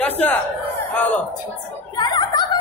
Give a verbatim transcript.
Jasna, halo.